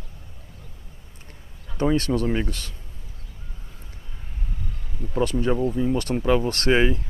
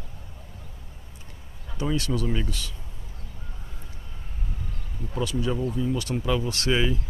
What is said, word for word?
Então é isso, meus amigos. No próximo dia eu vou vir mostrando pra você aí